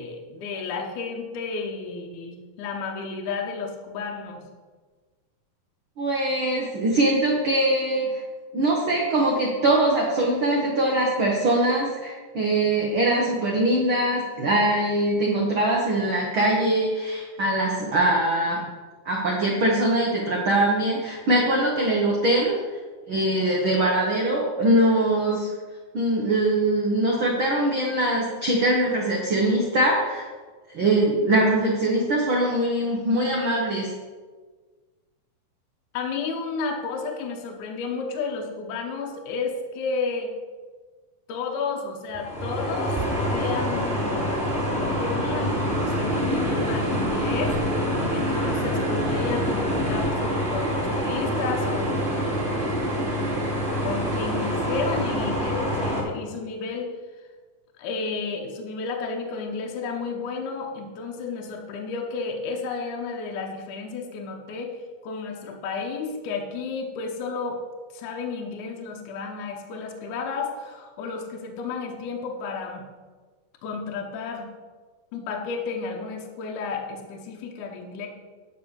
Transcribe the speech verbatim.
de la gente y la amabilidad de los cubanos? Pues siento que, no sé, como que todos, absolutamente todas las personas eh, eran súper lindas, te encontrabas en la calle a las a, a cualquier persona y te trataban bien. Me acuerdo que en el hotel eh, de Varadero nos, mm, nos trataron bien las chicas de recepcionista. Eh, las recepcionistas fueron muy, muy amables. A mí una cosa que me sorprendió mucho de los cubanos es que todos, o sea, todos tenían, tenían, o sea, tenían un idioma inglés, entonces podían comunicarse con los turistas o con quien quisieran y, y su nivel, eh, su nivel académico de inglés era muy bueno, entonces me sorprendió que esa era una de las diferencias que noté con nuestro país, que aquí pues solo saben inglés los que van a escuelas privadas o los que se toman el tiempo para contratar un paquete en alguna escuela específica de inglés.